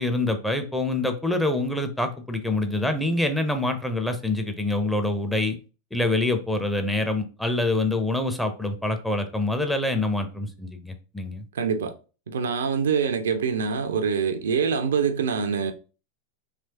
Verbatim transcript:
இருந்தப்ப, இப்போ இந்த குளிர உங்களுக்கு தாக்கு பிடிக்க முடிஞ்சதா? நீங்க என்னென்ன மாற்றங்கள்லாம் செஞ்சுக்கிட்டீங்க? உங்களோட உடை, இல்ல வெளிய போறது நேரம், அல்லது வந்து உணவு சாப்பிடும் பழக்கவழக்கம், அதுலலாம் என்ன மாற்றம் செஞ்சீங்க நீங்க? கண்டிப்பா. இப்ப நான் வந்து எனக்கு எப்படின்னா, ஒரு ஏழு ஐம்பதுக்கு நானு